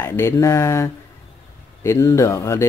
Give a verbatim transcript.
đến đến được đến